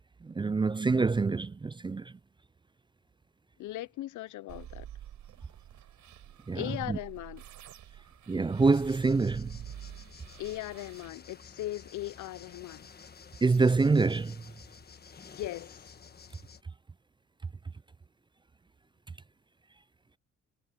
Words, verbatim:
I don't know, singer, singer, a singer. Let me search about that. Yeah, A R. Rahman. yeah. Who is the singer? A R. Rahman. It says A R. Rahman. Is the singer? Yes.